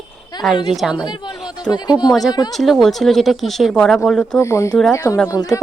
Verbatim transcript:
আর এই যে জামাই তো খুব মজা করছিল, বলছিল যেটা কিসের বড়া বলো তো বন্ধুরা, তোমরা বলতে